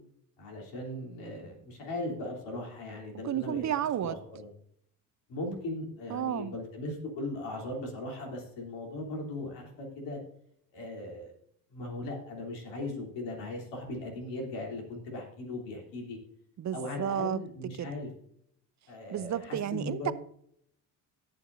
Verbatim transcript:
علشان مش عارف بقى بصراحة يعني ده اللي ممكن أنا يكون بقيت باحسه بيعوّض. مؤخرًا. ممكن يعني آه. بالتمس له كل الأعذار بصراحة، بس الموضوع برضه عارفة كده آآ ما هو لأ، أنا مش عايزه كده، أنا عايز صاحبي القديم يرجع اللي كنت باحكي له وبيحكي لي، أو على الأقل بالضبط مش كده. عارف آآ بالضبط، حاسس إن يعني أنت مجرد